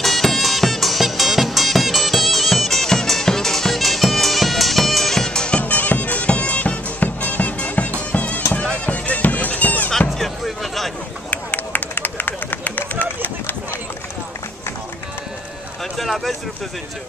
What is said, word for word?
Angela, vezi ruptă zece.